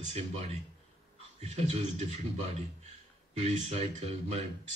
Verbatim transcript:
the same body. That was a different body. Recycled. My